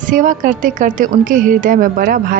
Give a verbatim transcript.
सेवा करते करते उनके हृदय में बड़ा भारी